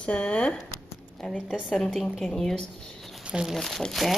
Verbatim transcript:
So, a little something can use on your project.